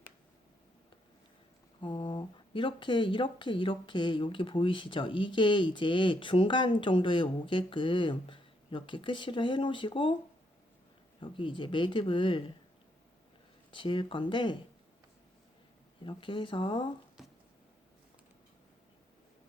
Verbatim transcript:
어, 이렇게 이렇게 이렇게 여기 보이시죠? 이게 이제 중간 정도에 오게끔 이렇게 끝이를 해 놓으시고 여기 이제 매듭을 지을 건데 이렇게 해서